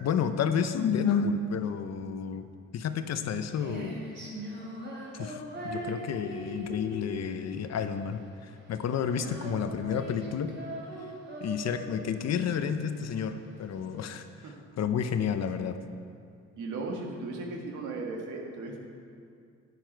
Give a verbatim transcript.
Bueno, tal vez Deadpool, pero fíjate que hasta eso, uf, yo creo que increíble Iron Man. Me acuerdo haber visto como la primera película y si era como de que qué irreverente este señor, pero, pero muy genial, la verdad. Y luego, si te tuviese que decir uno de D C, te voy a decir